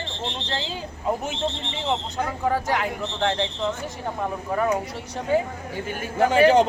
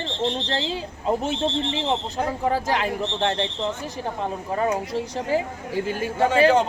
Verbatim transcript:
অনুযায়ী অবৈধ বিল্ডিং অপসারণ করার যে আইনগত দায় দায়িত্ব আছে সেটা পালন করার অংশ হিসাবে এই বিল্ডিংটা